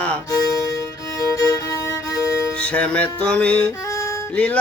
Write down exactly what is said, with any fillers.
শ্যামে তুমি লীলা